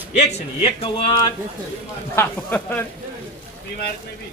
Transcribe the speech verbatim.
एकशे एकावन्न